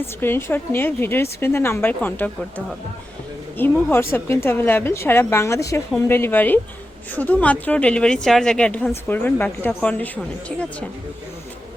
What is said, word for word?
Screenshot নিয়ে ভিডিওর স্ক্রিনে নাম্বারে কন্ট্যাক্ট করতে হবে। ইমো হোয়াটসঅ্যাপ কিন্তু অ্যাভেলেবেল, সারা বাংলাদেশে হোম ডেলিভারি, শুধুমাত্র ডেলিভারি চার্জ আগে অ্যাডভান্স করবেন, বাকিটা কন্ডিশনে, ঠিক আছে।